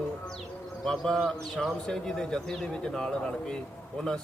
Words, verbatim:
ਬਾਬਾ ਸ਼ਾਮ ਸਿੰਘ ਜੀ ਦੇ ਜਥੇ ਦੇ ਵਿੱਚ ਨਾਲ ਰਲ ਕੇ ਉਹਨਾਂ